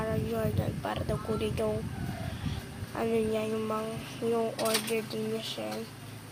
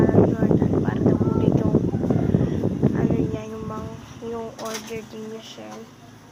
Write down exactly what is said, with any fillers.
Jordan, para daw po dito ano niya, yung, bang, yung order din niya siya.